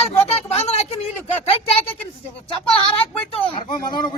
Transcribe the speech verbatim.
ಗೋಕಾಕ್ ಬಂದ್ರೆ ಹಾಕಿ ಇಲ್ಲಿ ಕೈ ಹಾಕಿ ಚಪ್ಪಲ್ ಹಾರ ಹಾಕ್ಬಿಟ್ಟು